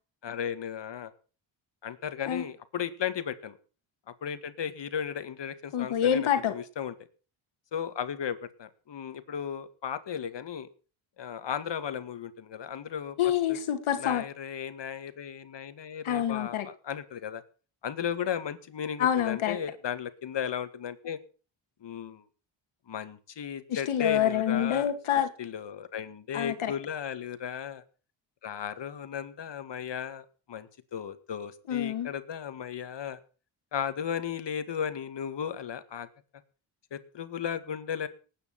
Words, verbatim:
'అరేను' ఆ! అంటారు ఆ! గానీ, అప్పుడు ఇట్లాంటివి పెట్టను. అప్పుడేంటంటే హీరోయిన్ ఇంట్ర ఇంట్రడక్షన్ ఓహో! సాంగ్స్ ఏం అనేవి నాకు పాటో? కొంచెం ఇష్టం ఉంటాయి. సో, అవి పె పెడతాను. హ్మ్. ఇప్పుడు పాతయిలే గానీ ఆహ్, 'ఆంధ్ర' వాళ్ళ మూవీ ఉంటుంది గదా! అందులో ఏ ఫస్ట్ సూపర్ సాంగ్. 'నైరే నైరే నై నైరే అవునవును. బాబా' కరెక్ట్. అని ఉంటది గదా! అందులో గూడా మంచి మీనింగ్ ఉంటుంది. అవునవును. అంటే కరెక్ట్. దాంట్లో కింద ఎలా ఉంటుందంటే హ్మ్. మంచి సృష్టిలో చెడ్డేనురా రెండే ప సృష్టిలో రెండే ఆ! కరెక్ట్. గులాలురా రారో నందామయ మంచితో దోస్తీ హ్మ్. కడదామయ్యా కాదు అని లేదు అని నువ్వు అలా ఆగక శత్రువుల గుండెల